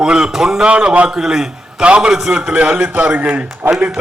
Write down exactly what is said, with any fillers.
உங்களது பொன்னான வாக்குகளை தாமரை சின்னத்திலே அள்ளித்தாருங்கள் அள்ளி